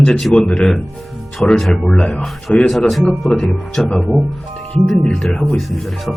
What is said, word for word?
현재 직원들은 저를 잘 몰라요. 저희 회사가 생각보다 되게 복잡하고 되게 힘든 일들을 하고 있습니다. 그래서